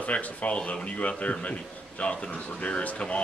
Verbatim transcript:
affects the falls though. When you go out there and maybe Jonathan or Darius come on.